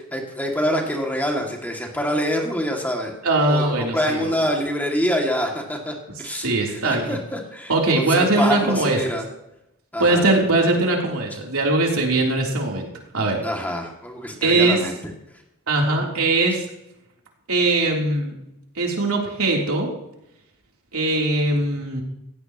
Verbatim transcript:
Hay, hay palabras que lo regalan. Si te decías para leerlo, ya sabes. Ah, o bueno, compras sí. en una librería, ya. Sí, está bien. Ok, voy a hacer una como esas. Voy a, hacer, voy a hacerte una como esas, de algo que estoy viendo en este momento. A ver. Ajá, algo que se te es, a la mente. Ajá, es, eh, es un objeto. Eh,